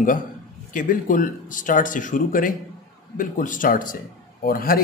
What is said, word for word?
कि बिल्कुल स्टार्ट से शुरू करें, बिल्कुल स्टार्ट से, और हर